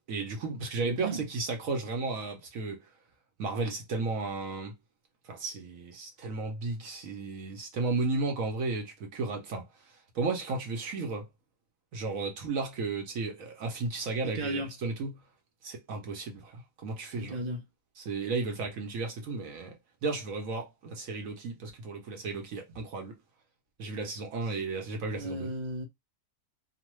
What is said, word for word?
Et du coup, parce que j'avais peur, tu sais, qu'ils s'accrochent vraiment à. Parce que Marvel, c'est tellement un. Enfin, c'est c'est tellement big, c'est c'est tellement un monument qu'en vrai, tu peux que rater. Enfin, pour moi, c'est quand tu veux suivre, genre, euh, tout l'arc, euh, tu sais, euh, Infinity Saga, là, avec Hyper les dur. Stone et tout, c'est impossible, frère. Comment tu fais, genre? Hyper dur. C'est... Et là, ils veulent faire avec le multivers et tout, mais. D'ailleurs, je veux revoir la série Loki, parce que pour le coup, la série Loki est incroyable. J'ai vu la saison un et j'ai pas vu la saison deux. Euh,